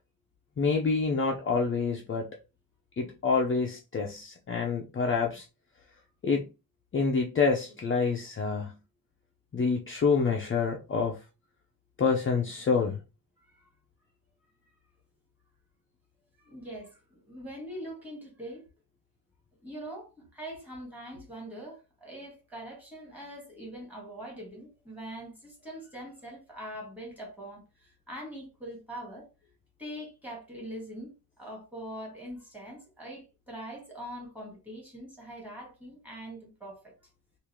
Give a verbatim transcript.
Maybe not always, but it always tests, and perhaps it in the test lies uh, the true measure of person's soul. Yes, when we look into it, you know, I sometimes wonder if corruption is even avoidable when systems themselves are built upon unequal power. Take capitalism, uh, for instance, it thrives on competitions, hierarchy, and profit.